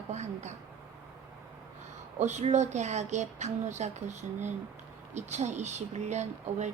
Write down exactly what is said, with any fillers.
한다. 오슬로 대학의 박노자 교수는 이천이십일 년 오월